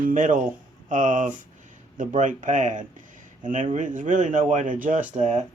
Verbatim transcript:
middle of the brake pad, and there is really no way to adjust that